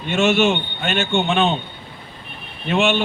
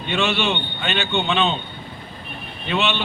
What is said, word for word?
ఈరోజు ఆయనకు మనం నివాళులు